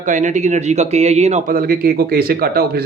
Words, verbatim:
kinetic energy का के है, ये ना पता लगे के को के से काटा हो फिर